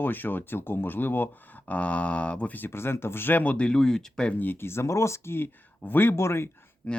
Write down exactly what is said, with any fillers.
що цілком можливо в Офісі Президента вже моделюють певні якісь заморозки, вибори,